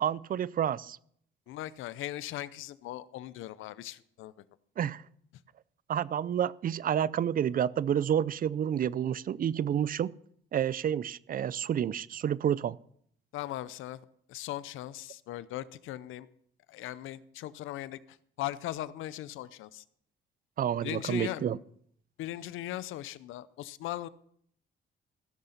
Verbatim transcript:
Anatole France. Bunlar ki Henry Schenkism onu diyorum abi. Hiç tanımıyorum. Abi ben bununla hiç alakam yok edebiyatta. Böyle zor bir şey bulurum diye bulmuştum. İyi ki bulmuşum. Ee, şeymiş. E, Sully'miş. Sully Proton. Tamam abi sana son şans. Böyle dört iki öndeyim. Yani çok zor ama yine de farkı azaltman için son şans. Tamam hadi birinci bakalım dünya, bekliyorum. Birinci Dünya Savaşı'nda Osmanlı